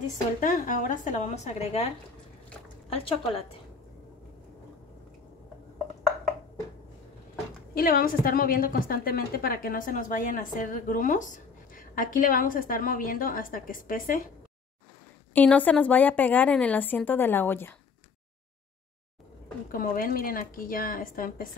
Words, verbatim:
Disuelta, ahora se la vamos a agregar al chocolate. Y le vamos a estar moviendo constantemente para que no se nos vayan a hacer grumos. Aquí le vamos a estar moviendo hasta que espese y no se nos vaya a pegar en el asiento de la olla. Y como ven, miren, aquí ya está empezando.